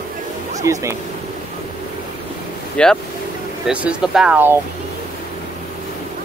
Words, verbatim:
Excuse me. Yep, this is the bow.